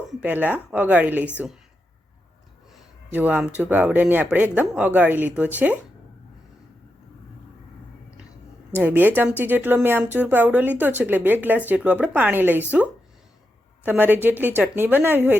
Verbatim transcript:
પહેલાં ઓગાળી લઈશું. જો આમચૂર પાવડરને આપણે એકદમ ઓગાળી લીધો છે. હવે બે ચમચી જેટલો મેં આમચૂર પાવડર લીધો છે એટલે બે ગ્લાસ જેટલું આપણે પાણી લઈશું. તમારે જેટલી ચટણી બનાવી હોય